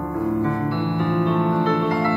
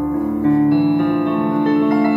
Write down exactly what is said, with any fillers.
(no speech)